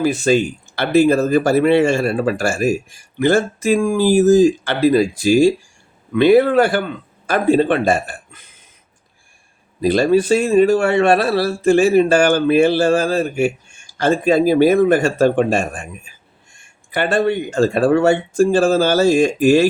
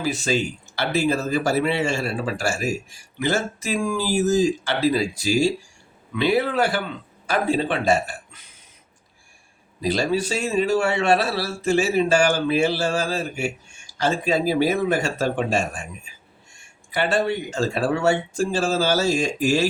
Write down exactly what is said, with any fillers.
இசை அப்படிங்கிறதுக்கு பரிமேலழகர் என்ன பண்ணுறாரு, நிலத்தின் மீது அப்படின்னு வச்சு மேலுலகம் அப்படின்னு கொண்டாடுறார். நிலமிசை நீடுவாழ்வாரா நிலத்திலே நீண்ட காலம் மேலில் தானே இருக்குது, அதுக்கு அங்கே மேலுலகத்தை கொண்டாடுறாங்க. கடவுள், அது கடவுள் வாழ்த்துங்கிறதுனால ஏ